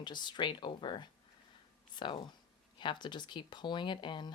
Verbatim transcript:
just straight over. So you have to just keep pulling it in.